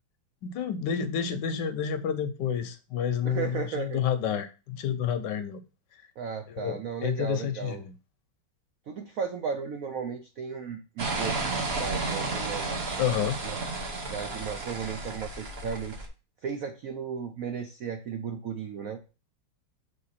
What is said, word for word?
Então, deixa, deixa, deixa, deixa para depois, mas não, não tira do radar. Não tira do radar, não. Ah, tá. Eu- Não, É legal, interessante de legal. ver. Tudo que faz um barulho normalmente tem um, um corpo por trás, né? Alguma, Aham. uma, de alguma, provavelmente alguma coisa que realmente fez aquilo merecer aquele burburinho, né?